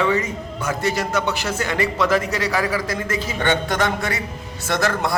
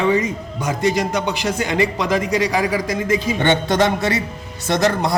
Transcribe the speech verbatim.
यावेळी भारतीय जनता पक्षाचे अनेक पदाधिकारी कार्यकर्त्यांनी देखील रक्तदान करीत सदर